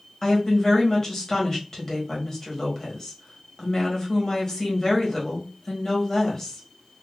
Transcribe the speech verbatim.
I have been very much astonished today by Mister Lopez, a man of whom I have seen very little and know less.